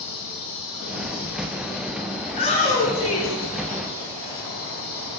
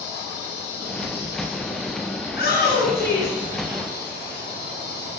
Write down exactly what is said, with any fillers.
Oh, jeez.